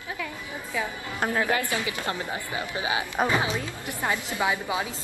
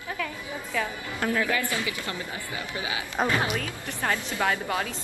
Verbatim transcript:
Okay, let's go. I'm nervous. You guys don't get to come with us though for that. Oh, Kelly decided to buy the bodysuit